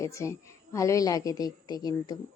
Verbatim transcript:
গেছে, ভালোই লাগে দেখতে কিন্তু।